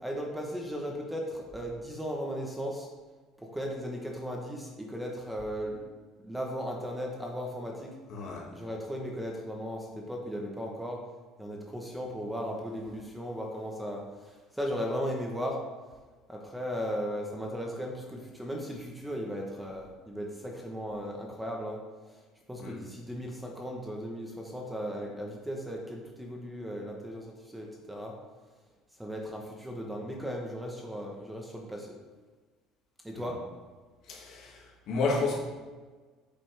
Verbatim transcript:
Allez, dans le passé, je dirais peut-être euh, dix ans avant ma naissance, pour connaître les années quatre-vingt-dix et connaître euh, l'avant Internet, avant informatique. Ouais. J'aurais trop aimé connaître vraiment cette époque où il n'y avait pas encore, et en être conscient pour voir un peu l'évolution, voir comment ça... Ça, j'aurais vraiment aimé voir. Après, euh, ça m'intéresse quand même plus que le futur, même si le futur, il va être, euh, il va être sacrément euh, incroyable. Hein. Je pense que d'ici deux mille cinquante, deux mille soixante, à la vitesse à laquelle tout évolue, l'intelligence artificielle, et cetera, ça va être un futur de dingue. Mais quand même, je reste sur, je reste sur le passé. Et toi? Moi, je pense